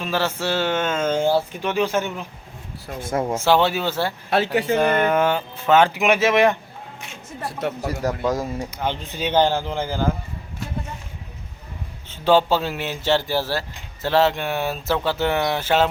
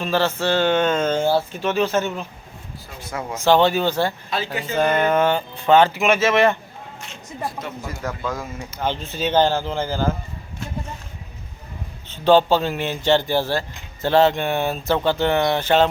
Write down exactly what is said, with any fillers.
सुंदर असं आज किती दिवस आहे ब्रो? सहावा सहावा दिवस आहे. फार ती कोणाची आहे भैया? आज दुसरी एक आहे ना, दोन आहे त्यांना सिद्धप्पा गंगणे यांची आरती आज आहे. चला चौकात शाळा